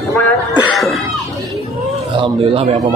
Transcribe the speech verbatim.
Alhamdulillah banyak